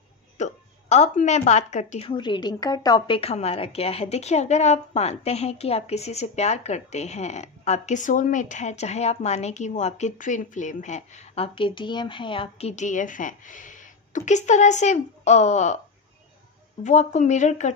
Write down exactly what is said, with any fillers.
तो अब मैं बात करती हूँ रीडिंग का टॉपिक हमारा क्या है। देखिए, अगर आप मानते हैं कि आप किसी से प्यार करते हैं, आपके सोलमेट है, चाहे आप माने कि वो आपके ट्विन फ्लेम है, आपके डीएम है, आपकी डीएफ है, तो किस तरह से आ, वो आपको मिरर कर